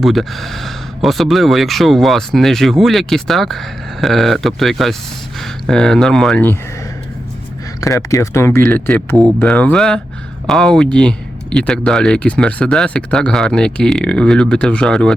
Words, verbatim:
буде. Особливо, якщо у вас не Жигуль якийсь, так, е, тобто якась е, нормальні крепкі автомобілі типу бе ем ве, Audi і так далі, якийсь Мерседесик, так гарний, який ви любите вжарювати.